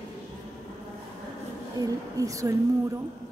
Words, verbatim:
Él hizo el muro